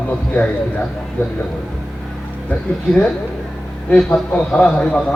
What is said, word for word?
নদী আগে জেলে বলে ইকিরে এই ফাতল হারাহারি